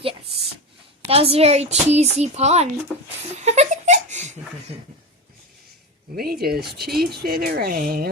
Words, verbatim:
Yes. That was a very cheesy pun. We just cheesed it around.